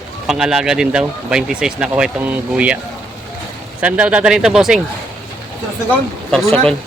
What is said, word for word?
Pangalaga din daw. twenty-six na kuha itong guya. Saan daw dadalhin ito, bossing? Sorsogon. Sorsogon.